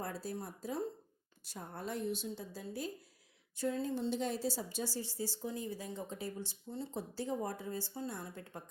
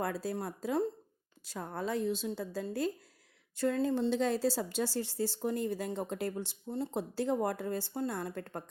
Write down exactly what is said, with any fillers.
వాడితే మాత్రం చాలా యూస్ ఉంటుందండి. చూడండి, ముందుగా అయితే సబ్జా సీడ్స్ తీసుకొని ఈ విధంగా ఒక టేబుల్ స్పూన్ కొద్దిగా వాటర్ వేసుకొని నానబెట్టి పక్కన